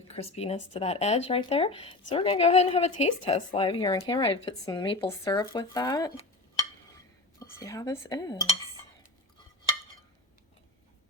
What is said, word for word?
crispiness to that edge right there. So we're gonna go ahead and have a taste test live here on camera. I put some maple syrup with that. Let's see how this is.